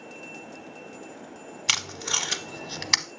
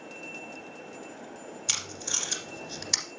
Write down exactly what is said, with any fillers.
(no speech)